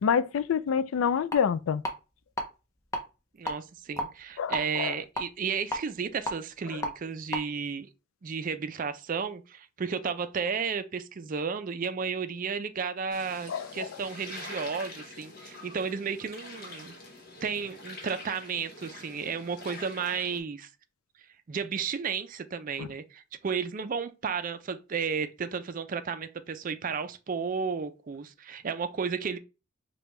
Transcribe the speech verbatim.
mas simplesmente não adianta. Nossa, sim. É, e, e é esquisito essas clínicas de, de reabilitação, porque eu estava até pesquisando e a maioria é ligada à questão religiosa, assim. Então eles meio que não tem um tratamento, assim, é uma coisa mais de abstinência também, né? Tipo, eles não vão para, é, tentando fazer um tratamento da pessoa e parar aos poucos. É uma coisa que ele